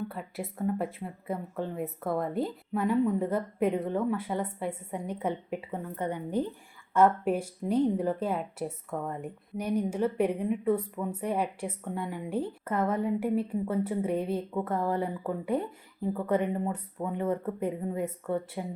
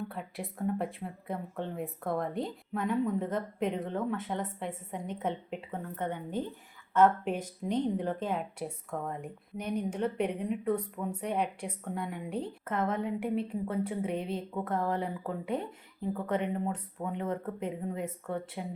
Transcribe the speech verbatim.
Cut చేసుకున్న పచ్చిమిరపకాయ ముక్కలను వేసుకోవాలి. మనం ముందుగా పెరుగులో మసాలా స్పైసెస్ అన్నీ కలిపి పెట్టుకున్నాం కదండి, ఆ పేస్ట్ని ఇందులోకి యాడ్ చేసుకోవాలి. నేను ఇందులో పెరుగుని టూ స్పూన్సే యాడ్ చేసుకున్నానండి. కావాలంటే మీకు ఇంకొంచెం గ్రేవీ ఎక్కువ కావాలనుకుంటే ఇంకొక రెండు మూడు స్పూన్ల వరకు పెరుగును వేసుకోవచ్చండి.